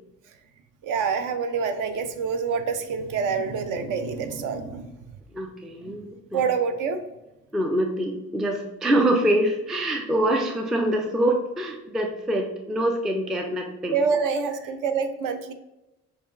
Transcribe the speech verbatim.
Yeah, I have only one. I guess rose water skincare. I will do that daily. That's all. Okay. What Uh, about you? no, nothing. Just face wash from the soap. That's it. No skincare, nothing. Even I have skincare like monthly.